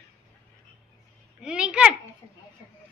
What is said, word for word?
निकट